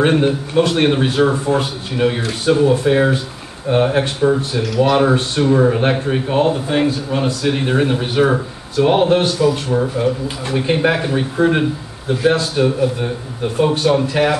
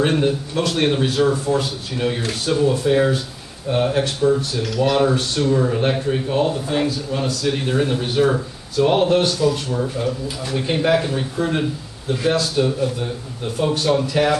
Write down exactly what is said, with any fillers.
in the, mostly in the reserve forces, you know, your civil affairs uh, experts in water, sewer, electric, all the things that run a city, they're in the reserve. So all of those folks were, uh, we came back and recruited the best of, of the, the folks on tap.